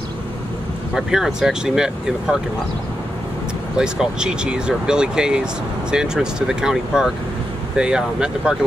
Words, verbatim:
My parents actually met in the parking lot. A place called Chi Chi's or Billy Kay's. It's the entrance to the county park. They uh, met in the parking lot.